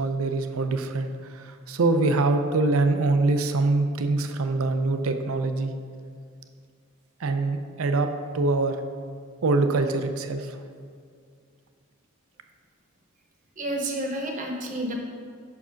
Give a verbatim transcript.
there is no different. So we have to learn only some things from the new technology and adapt to our old culture itself. Yes, you're right. Actually, the